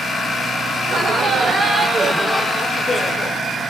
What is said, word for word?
(no speech)